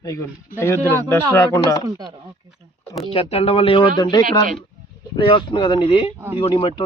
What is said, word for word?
dust రాకుండా చెత్త ఎండ వల్ల ఏమవుతుందంటే ఇక్కడ స్ప్రే వస్తుంది కదండి, ఇది ఇది మట్టి